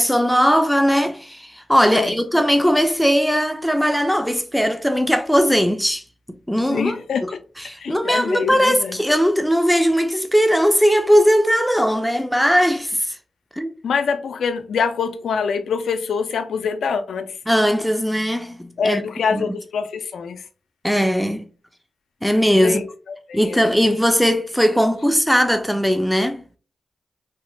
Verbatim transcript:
Sou nova, né? Olha, eu também comecei a trabalhar nova, espero também que aposente. Não, Sim, não, não, é me- não bem parece que verdade. eu não, não vejo muita esperança em aposentar, não, né? Mas Mas é porque, de acordo com a lei, professor se aposenta antes, antes, né? É, é, do que as outras profissões. é, é mesmo. Tem isso E, também, tam- é. e você foi concursada também, né?